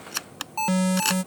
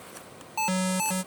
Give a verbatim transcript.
(no speech)